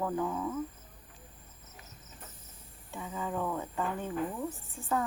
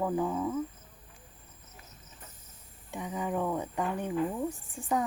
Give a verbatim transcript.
ပေါ့နော်ဒါကတော့အသားလေးကိုစစ